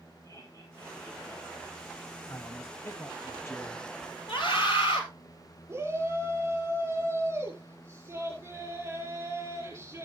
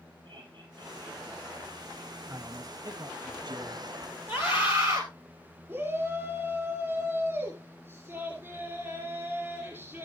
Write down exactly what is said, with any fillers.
Ah non, mais c'est pas compliqué. Ah!